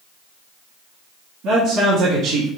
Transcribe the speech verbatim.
That sounds like a cheat.